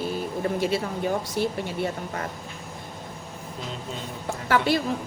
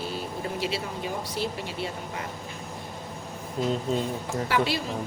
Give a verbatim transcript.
udah menjadi tanggung jawab si penyedia tempat. Hmm, hmm, okay. Tapi